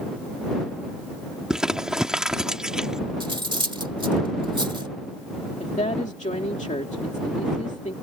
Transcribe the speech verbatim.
If that is joining church, it's the easiest thing